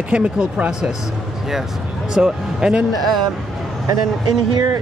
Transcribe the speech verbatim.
chemical process. Yes. So and then um, and then in here